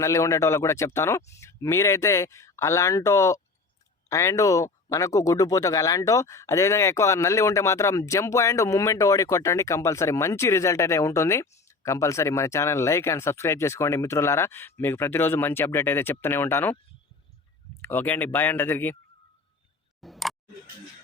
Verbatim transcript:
నల్లి ఉండేటోళ్ళకు కూడా చెప్తాను, మీరైతే అలాంటో అండ్ మనకు గుడ్డు పూతకు అలాంటో, అదేవిధంగా ఎక్కువ నల్లి ఉంటే మాత్రం జంప్ అండ్ మూమెంట్ ఓడి కొట్టండి, కంపల్సరీ మంచి రిజల్ట్ అయితే ఉంటుంది. కంపల్సరీ మన ఛానల్ లైక్ అండ్ సబ్స్క్రైబ్ చేసుకోండి మిత్రులారా, మీకు ప్రతిరోజు మంచి అప్డేట్ అయితే చెప్తూనే ఉంటాను. ఓకే అండి, బాయ్ అండి అందరికీ.